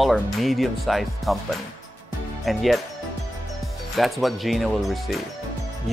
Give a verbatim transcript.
or medium-sized company. And yet, that's what Gina will receive.